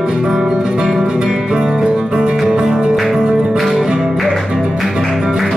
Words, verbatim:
(no speech)